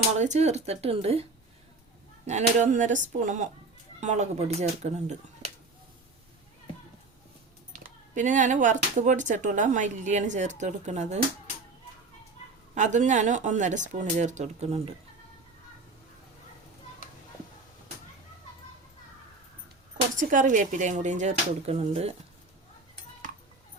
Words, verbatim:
മുളക് ചേർത്തിട്ടുണ്ട്. ഞാനൊരു ഒന്നര സ്പൂണ് മുളക് പൊടി ചേർക്കുന്നുണ്ട്. പിന്നെ ഞാൻ വറുത്ത് പൊടിച്ചിട്ടുള്ള മല്ലിയാണ് ചേർത്ത് കൊടുക്കുന്നത്. അതും ഞാൻ ഒന്നര സ്പൂണ് ചേർത്ത് കൊടുക്കുന്നുണ്ട്. കുറച്ച് കറിവേപ്പിലയും കൂടിയും ചേർത്ത് കൊടുക്കുന്നുണ്ട്.